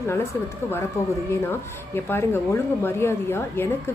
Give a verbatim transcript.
நல்ல செவத்துக்கு வரப்போகுது. ஏன்னா இங்க பாருங்க, ஒழுங்கு மரியாதையா எனக்கு